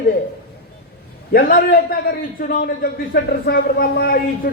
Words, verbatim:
ಎಲ್ಲರೂ ಹೇಳ್ತಾ ಇದ್ದಾರೆ ಈ ಚುನಾವಣೆ ಜಗದೀಶ್ ಶೆಟ್ಟರ್ ಸಾಹೇಬ್ರದಲ್ಲ, ಈ